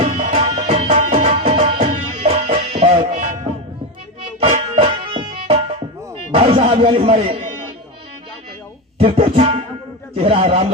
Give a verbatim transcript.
भाई साहब यानी हमारे चेहरा राम